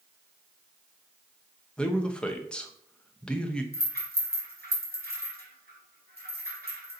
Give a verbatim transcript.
They were the Fates, deity